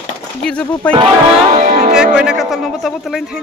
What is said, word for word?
गिर जब पाई क्या कोई ना कतल न बताबो तलाइन